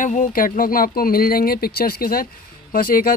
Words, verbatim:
वो कैटलॉग में आपको मिल जाएंगे पिक्चर्स के साथ। बस एक